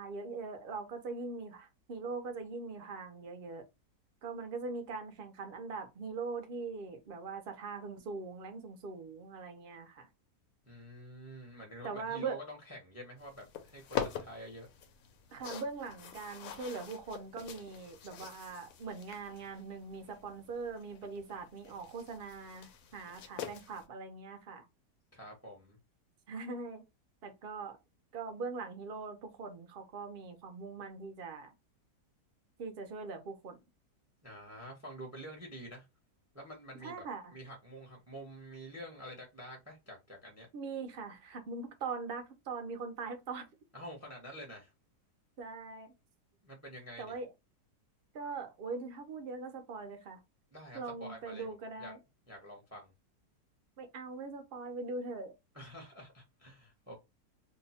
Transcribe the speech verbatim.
เยอะๆเราก็จะยิ่งมีฮีโร่ก็จะยิ่งมีพลังเยอะๆก็มันก็จะมีการแข่งขันอันดับฮีโร่ที่แบบว่าศรัทธาสูงๆแรงสูงๆอะไรเงี้ยค่ะอืมเหมือนแต่ว่าฮีโร่ก็ต้องแข่งใช่ไหมว่าแบบให้คนศรัทธาเยอะค่ะเบื้องหลังการช่วยเหลือผู้คนก็มีแบบว่าเหมือนงานงานหนึ่งมีสปอนเซอร์มีบริษัทมีออกโฆษณาหาฐานแฟนคลับอะไรเงี้ยค่ะครับผมใช่แต่ก็ก็เบื้องหลังฮีโร่ทุกคนเขาก็มีความมุ่งมั่นที่จะที่จะช่วยเหลือผู้คนอ่าฟังดูเป็นเรื่องที่ดีนะแล้วมันมันมีแบบมีหักมุมหักมุมมีเรื่องอะไรดักๆไหมจากจากอันเนี้ยมีค่ะหักมุมทุกตอนดักทุกตอนมีคนตายทุกตอนเอ้าขนาดนั้นเลยนะใช่มันเป็นยังไงแต่ว่าก็โอ้ยถ้าพูดเยอะก็สปอยเลยค่ะได้ครับสปอยไปดูก็ได้อยากอยากลองฟังไม่เอาไม่สปอยไปดูเถอะ